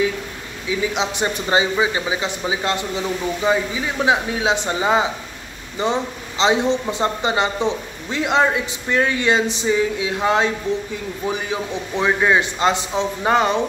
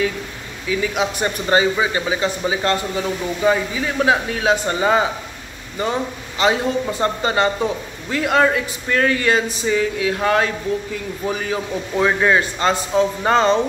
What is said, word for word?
inig accept sa driver kay balikas balikason nganong dugay dili man na nila sala, no? I hope masabta nato. We are experiencing a high booking volume of orders as of now.